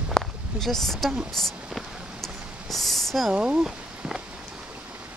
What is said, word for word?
They're just stumps. So